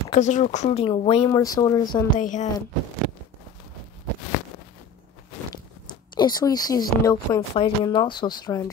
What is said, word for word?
Because they're recruiting way more soldiers than they had. And so he sees no point fighting and also surrender.